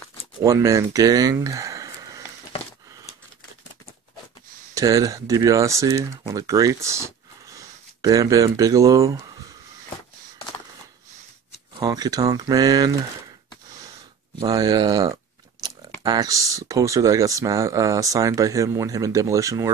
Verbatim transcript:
One Man Gang, Ted DiBiase, one of the greats, Bam Bam Bigelow, Honky Tonk Man, my uh, Axe poster that I got sma uh, signed by him when him and Demolition were